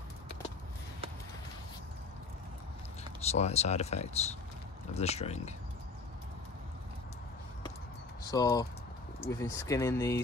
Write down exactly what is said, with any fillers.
Slight side effects of the string. So we've been skinning these